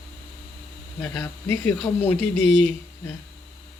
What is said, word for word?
นะครับนี่คือข้อมูลที่ดีนะ